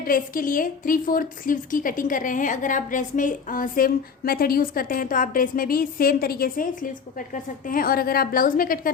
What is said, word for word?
Dress के लिए three fourth sleeves की कटिंग कर रहे हैं। अगर आप ड्रेस में आ, सेम मेथड यूज़ करते हैं तो आप ड्रेस में भी सेम तरीके से स्लीव्स को कट कर सकते हैं, और अगर आप ब्लाउज में कट कर